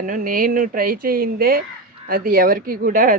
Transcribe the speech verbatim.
నేను ట్రై చేయిందే అది ఎవరికి కూడా